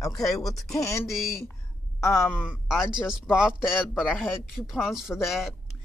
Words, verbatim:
Okay, with the candy, um, I just bought that, but I had coupons for that.